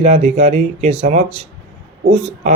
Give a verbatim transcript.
जिलाधिकारी के समक्ष उस